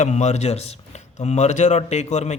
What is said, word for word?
Mergers. तो merger और take over में